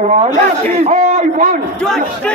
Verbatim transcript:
I want justice.